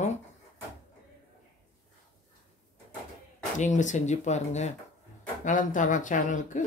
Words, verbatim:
நீங்களும் செஞ்சு பாருங்கள். நலம் தானா சேனலுக்கு